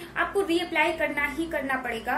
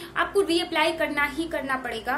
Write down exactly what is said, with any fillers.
आपको रीअप्लाई करना ही करना पड़ेगा।